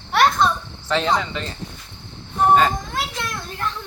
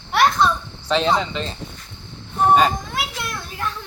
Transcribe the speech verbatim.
ใส่อันนั้นด้วยอ่ะไม่เจอหนูที่เขา